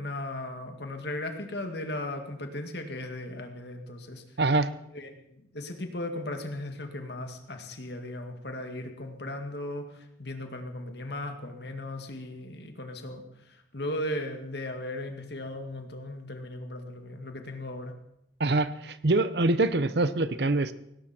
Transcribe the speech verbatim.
una- con otra gráfica de la competencia que es de A M D. Entonces, Ajá. eh, ese tipo de comparaciones es lo que más hacía, digamos, para ir comprando, viendo cuál me convenía más, cuál menos, y, y con eso, luego de, de haber investigado un montón, terminé comprando lo que, lo que tengo ahora. Ajá. Yo, ahorita que me estabas platicando esto,